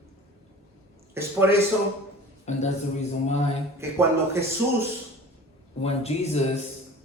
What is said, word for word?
Es por eso And that's the reason why que cuando Jesús when Jesus